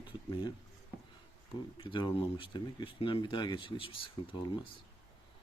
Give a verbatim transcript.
tutmuyor. Bu güzel olmamış demek. Üstünden bir daha geçin. Hiçbir sıkıntı olmaz.